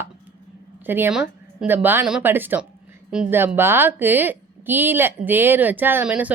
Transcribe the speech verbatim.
சரியாம்மா? இந்த பா நம்ம படிச்சிட்டோம். இந்த பாக்கு கீழே ஜேரு வச்சா அதை நம்ம என்ன